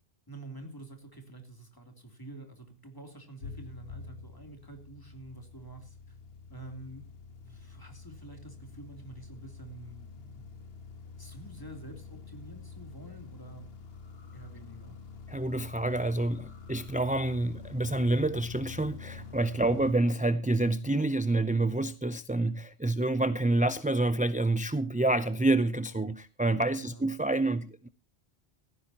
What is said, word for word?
'nen Moment, wo du sagst: „Okay, vielleicht ist es grade zu viel?“ Also, du du baust ja schon sehr viel in deinen Alltag so ein mit kalt duschen, was du machst. Ähm, hast du vielleicht das Gefühl, manchmal dich so 'n bisschen zu sehr selbst optimieren zu wollen oder eher weniger? Ja, gute Frage. Also, ich bin auch am bis am Limit, das stimmt schon. Aber ich glaube, wenn's halt dir selbst dienlich ist und du dir bewusst bist, dann ist irgendwann keine Last mehr, sondern vielleicht eher so 'n Schub. „Ja, ich habe es wieder durchgezogen.“ Weil man weiß, es ist Ja. gut für einen und